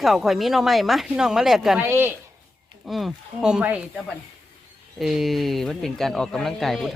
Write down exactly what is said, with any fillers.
ข่าวข่อยมีน้องใหม่มาพี่น้องมาแลกกันอืมผมไปเออมันเป็นการออกกำลังกาย